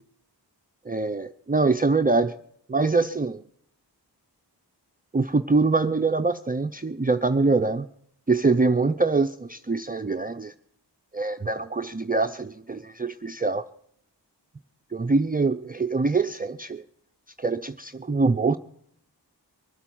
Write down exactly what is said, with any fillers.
É, não, isso é verdade. Mas assim, o futuro vai melhorar bastante, já está melhorando. Porque você vê muitas instituições grandes é, dando curso de graça de inteligência artificial. Eu vi, eu, eu vi recente, acho que era tipo cinco mil bolsas.